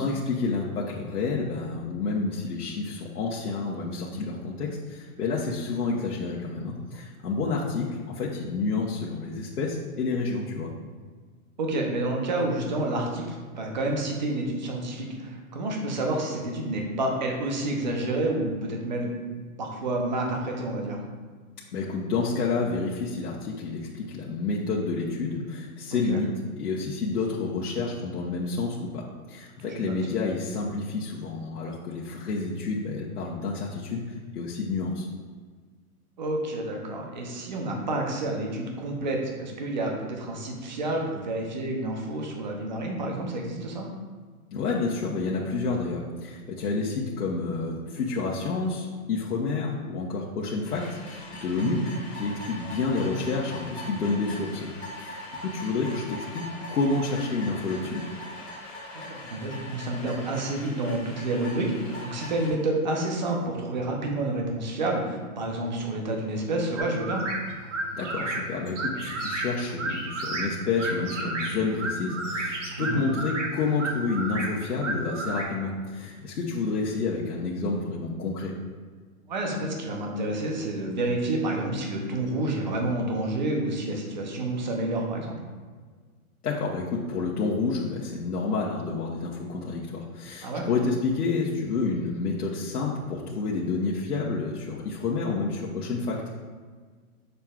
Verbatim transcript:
Expliquer l'impact réel, ben, ou même si les chiffres sont anciens ou même sortis de leur contexte, ben là c'est souvent exagéré quand même, hein. Un bon article, en fait, il nuance selon les espèces et les régions, tu vois. Ok, mais dans le cas où justement l'article va quand même citer une étude scientifique, comment je peux savoir si cette étude n'est pas elle aussi exagérée ou peut-être même parfois mal interprétée, on va dire? Bah écoute, dans ce cas-là, vérifie si l'article il explique la méthode de l'étude, ses Ok, limites, et aussi si d'autres recherches vont dans le même sens ou pas. En fait, je les note. médias, ils simplifient souvent, alors que les vraies études, bah, elles parlent d'incertitude et aussi de nuances. Ok, d'accord. Et si on n'a pas accès à l'étude complète, est-ce qu'il y a peut-être un site fiable pour vérifier une info sur la vie marine, par exemple? Ça existe ça? Ouais, bien sûr, bah, il y en a plusieurs d'ailleurs. Bah, tu as des sites comme euh, Futura Science, Ifremer ou encore Ocean Facts de l'ONU qui expliquent bien les recherches et ce qui donnent des sources. Du coup, tu voudrais que je t'explique comment chercher une info là-dessus? En fait, ça me perd assez vite dans toutes les rubriques. Donc, si tu as une méthode assez simple pour trouver rapidement une réponse fiable, par exemple sur l'état d'une espèce, ouais, je veux bien. D'accord, super. Bah, écoute, si tu cherches sur une espèce ou même sur une zone précise, je peux te montrer comment trouver une info fiable assez rapidement. Est-ce que tu voudrais essayer avec un exemple vraiment concret? Ouais, c'est peut-être ce qui va m'intéresser, c'est de vérifier par exemple si le thon rouge est vraiment en danger ou si la situation s'améliore par exemple. D'accord, bah écoute, pour le thon rouge, bah, c'est normal hein, d'avoir des infos contradictoires. Ah Je ouais? pourrais t'expliquer, si tu veux, une méthode simple pour trouver des données fiables sur Ifremer ou même sur OceanFact.